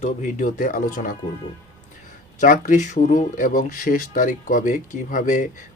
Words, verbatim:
ভিডিওতে আলোচনা করব। চাকরি শুরু এবং শেষ তারিখ কবে, কিভাবে